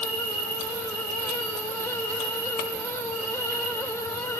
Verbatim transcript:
(no speech)